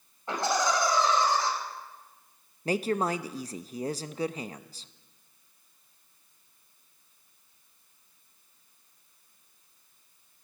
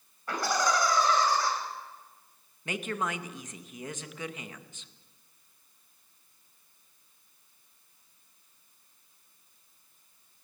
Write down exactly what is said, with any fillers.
Make your mind easy. He is in good hands.